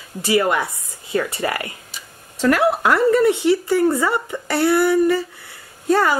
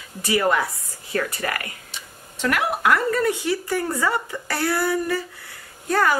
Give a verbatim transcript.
D O S here today. So now I'm gonna heat things up and yeah,